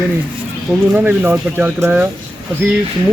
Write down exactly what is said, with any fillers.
ਨੇ ਉਹ ਵੀ ਉਹਨਾਂ ਨੇ ਵੀ ਨਾਲ ਪ੍ਰਚਾਰ ਕਰਾਇਆ। ਅਸੀਂ ਸਮੂਹ